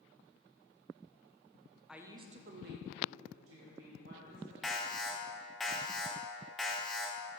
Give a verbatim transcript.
I used to believe